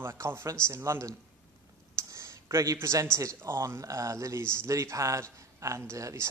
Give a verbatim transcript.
conference in London. Greg, you presented on uh, Lily's LilyPad and uh, the